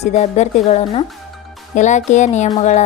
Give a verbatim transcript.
ಅಭ್ಯರ್ಥಿಗಳನ್ನು ಇಲಾಖೆಯ ನಿಯಮಗಳ